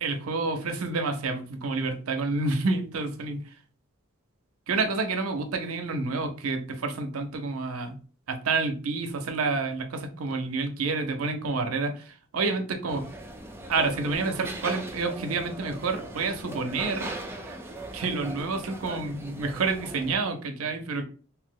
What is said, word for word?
el juego ofrece demasiada como libertad con el movimiento de Sonic. Que es una cosa que no me gusta que tienen los nuevos, que te fuerzan tanto como a, a estar en el piso, a hacer la- las cosas como el nivel quiere, te ponen como barreras. Obviamente es como... Ahora, si te ponía a pensar cuál es objetivamente mejor, voy a suponer que los nuevos son como mejores diseñados, ¿cachai? Pero